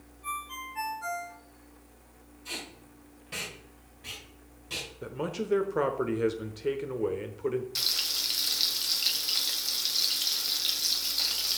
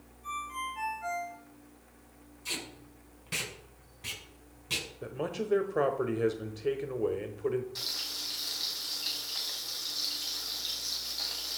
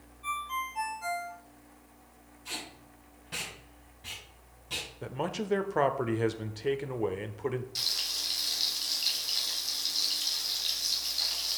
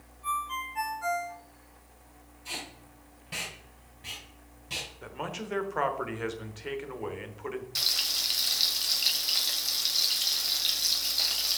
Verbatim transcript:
that much of their property has been taken away and put in